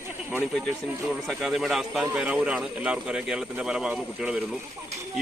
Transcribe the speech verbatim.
Morning fighters indoors അക്കാദമിയുടെ ആസ്ഥാനം പേരാവൂരാണ്. എല്ലാവർക്കും അറിയാം, കേരളത്തിന്റെ പല ഭാഗത്തും കുട്ടികൾ വരുന്നു.